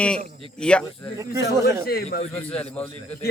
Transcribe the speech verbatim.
या